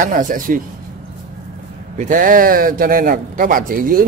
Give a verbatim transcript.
là sẽ suy. Vì thế cho nên là các bạn chỉ giữ